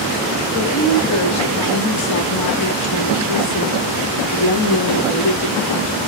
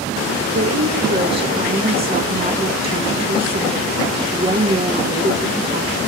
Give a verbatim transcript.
For English, finding himself not returned to his city, the young man waited for compulsion.